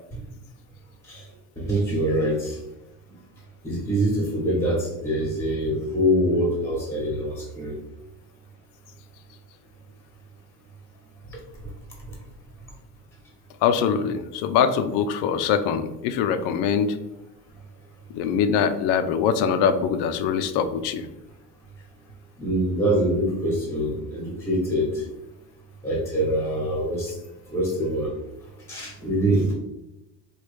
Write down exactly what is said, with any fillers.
I think you are right. It's easy to forget that there is a whole world outside in our screen. Absolutely. So back to books for a second. If you recommend The Midnight Library, what's another book that's really stuck with you? Mm, that's a good question. Educated by Tara West Westover. Really